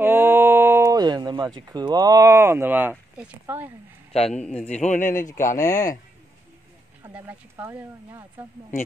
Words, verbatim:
ô rồi nó mà chỉ khử quá nó mà chẳng gì luôn nên chỉ cả nè nhị